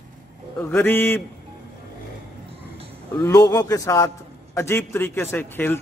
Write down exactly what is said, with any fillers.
गरीब लोगों के साथ अजीब तरीके से खेलते